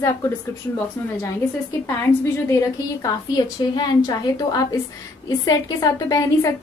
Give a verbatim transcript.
आपको description box में मिल जाएंगे। सो इसके पैंट्स भी जो दे रखे ये काफी अच्छे हैं एंड चाहे तो आप इस इस सेट के साथ तो पहन ही सकते